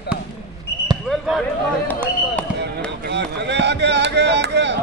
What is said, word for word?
चले आगे आगे आगे